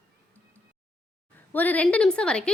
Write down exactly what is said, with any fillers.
ஒரு ரெண்டு நிமிஷம் வரைக்கும்